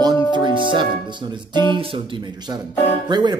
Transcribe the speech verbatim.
one, three, seven. This note is D, so D major seven. Great way to